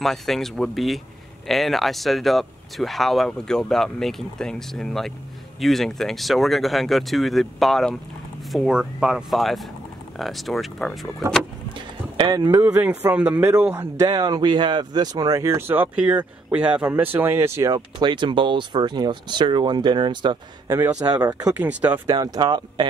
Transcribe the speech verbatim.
my things would be, and I set it up to how I would go about making things and like using things. So we're gonna go ahead and go to the bottom four, bottom five uh, storage compartments real quick. And moving from the middle down, we have this one right here. So up here we have our miscellaneous, you know, plates and bowls for, you know, cereal and dinner and stuff. And we also have our cooking stuff down top. And